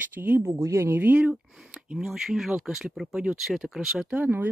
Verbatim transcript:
Ей-богу, я не верю. И мне очень жалко, если пропадет вся эта красота, но